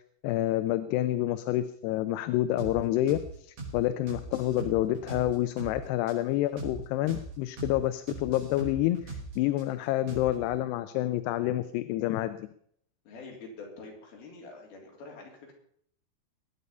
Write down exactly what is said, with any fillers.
مجاني بمصاريف محدودة أو رمزية، ولكن محتفظة بجودتها وسمعتها العالمية. وكمان مش كده وبس، في طلاب دوليين بيجوا من أنحاء دول العالم عشان يتعلموا في الجامعات دي. هايل جدا. طيب خليني يعني اقترح عليك فكره